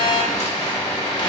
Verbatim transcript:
(no speech)